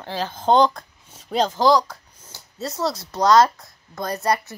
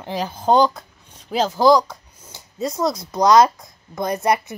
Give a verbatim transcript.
Uh, Hulk. We have Hulk. This looks black, but it's actually